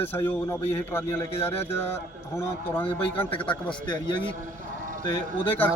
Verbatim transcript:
सहयोग ਨਾਲ ਬਈ ਇਹ ਟਰਾਲੀਆਂ ਲੈ ਕੇ ਜਾ ਰਹੇ ਅੱਜ ਹੁਣ ਤੁਰਾਂਗੇ ਬਈ ਘੰਟੇ ਤੱਕ ਬਸ ਤਿਆਰੀ ਹੈਗੀ ਤੇ ਉਹਦੇ